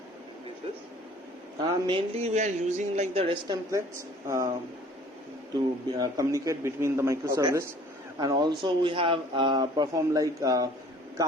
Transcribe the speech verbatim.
This is? Uh, mainly we are using like the REST templates uh, to be, uh, communicate between the microservice, okay. And also we have uh, performed like uh,